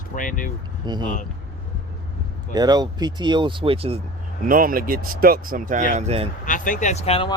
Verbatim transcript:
brand new. Mm-hmm. um, yeah, those P T O switches normally get stuck sometimes, yeah. and I think that's kind of why